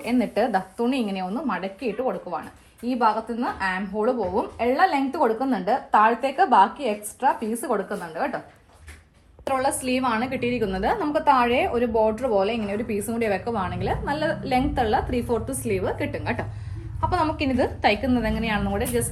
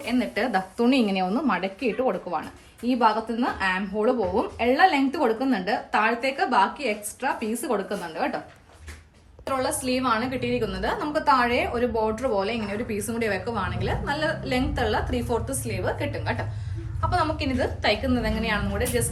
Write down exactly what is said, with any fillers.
എന്നിട്ട് ദാ തുണി ഇങ്ങനെ ഒന്ന് മടക്കിയിട്ട് കൊടുക്കുവാണ്. ഈ ഭാഗത്ത് നിന്ന് ആം ഹോള് പോവും. എള്ള ലെങ്ത് കൊടുക്കുന്നുണ്ട്, താഴത്തേക്ക് ബാക്കി എക്സ്ട്രാ പീസ് കൊടുക്കുന്നുണ്ട് കേട്ടോ. ഇത്രയുള്ള സ്ലീവ് ആണ് കിട്ടിയിരിക്കുന്നത്. നമുക്ക് താഴെ ഒരു ബോർഡർ പോലെ ഇങ്ങനെ ഒരു പീസും കൂടി വെക്കുവാണെങ്കിൽ നല്ല ലെങ്ത് ഉള്ള ത്രീ ഫോർത്ത് സ്ലീവ് കിട്ടും കേട്ടോ. അപ്പൊ നമുക്കിനിത് തയ്ക്കുന്നത് എങ്ങനെയാണെന്ന് കൂടെ ജസ്റ്റ്